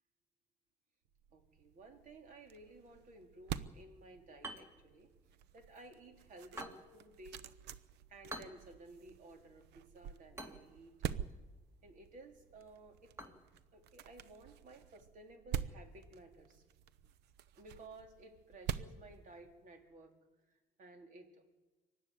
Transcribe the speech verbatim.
Okay, one thing I really want to improve in my diet actually, that I eat healthy for two days and then suddenly order a pizza, then I eat, and it is uh, it. Okay, I want my sustainable habit matters because it crashes my diet network and it